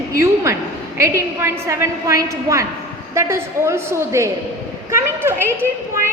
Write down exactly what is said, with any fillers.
human, eighteen point seven point one, that is also there. Coming to eighteen point